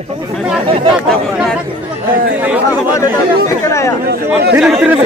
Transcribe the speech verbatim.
Ini